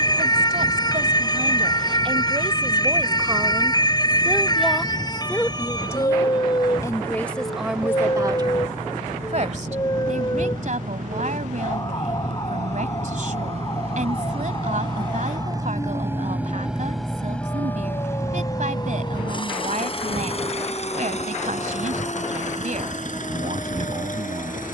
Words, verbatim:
heard steps close behind her, and Grace's voice calling, "Sylvia, Sylvia dear," and Grace's arm was about her. First, they rigged up a wire railway from wreck to shore, and slid off a valuable cargo of alpaca, silks, and beer, bit by bit along the wire to land, where they conscientiously ate beer. Watching all the while,